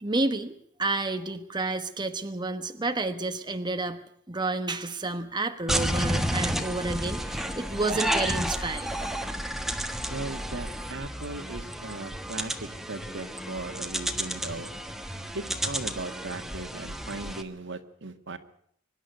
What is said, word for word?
Maybe I did try sketching once, but I just ended up drawing the some apple over and over again. It wasn't very inspiring. Well, the apple is a classic subject for a reason, though. It's all about practice and finding what inspires.